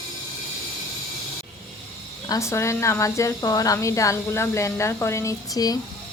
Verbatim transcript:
আসরের নামাজের পর আমি ডালগুলা ব্লেন্ডার করে নিচ্ছি।